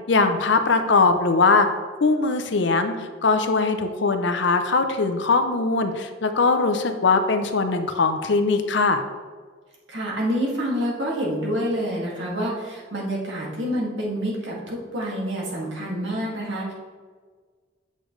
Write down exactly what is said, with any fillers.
อย่างภาพประกอบหรือว่าคู่มือเสียงก็ช่วยให้ทุกคนนะคะเข้าถึงข้อมูลแล้วก็รู้สึกว่าเป็นส่วนหนึ่งของคลินิกค่ะ ค่ะอันนี้ฟังแล้วก็เห็นด้วยเลยนะคะว่าบรรยากาศที่มันเป็นมิตรกับทุกวัยเนี่ยสำคัญมากนะคะ